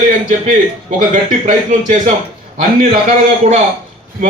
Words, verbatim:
అని చెప్పి ఒక గట్టి ప్రయత్నం చేశాం. అన్ని రకాలుగా కూడా